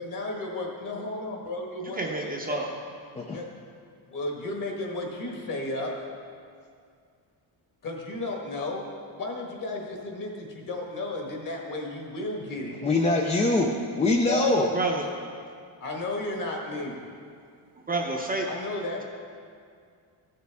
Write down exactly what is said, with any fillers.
But now you're working. No, hold on, bro. You're you can't make this up. Well, you're making what you say up. Because you don't know. Why don't you guys just admit that you don't know, and then that way you will get it? We not you. We know. Brother. I know you're not me. Brother, faith. I know that.